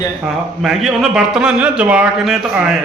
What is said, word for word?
ਹਾਂ ਮਹਿੰਗੀ ਉਹਨੇ ਵਰਤਣਾ ਨਹੀਂ ਨਾ, ਜਵਾਕ ਨੇ ਤਾਂ ਆਏ